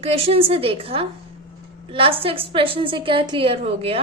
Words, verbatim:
equation से देखा, last expression से क्या क्लियर हो गया